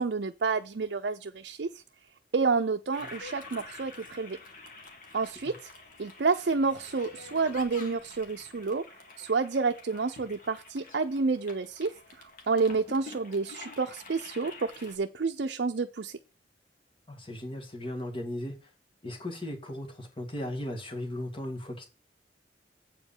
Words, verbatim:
de ne pas abîmer le reste du récif et en notant où chaque morceau était prélevé. Ensuite, il place ces morceaux soit dans des nurseries sous l'eau, soit directement sur des parties abîmées du récif, en les mettant sur des supports spéciaux pour qu'ils aient plus de chances de pousser. Ah, c'est génial, c'est bien organisé. Est-ce qu'aussi les coraux transplantés arrivent à survivre longtemps une fois qu'ils